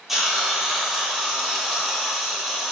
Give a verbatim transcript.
(no speech)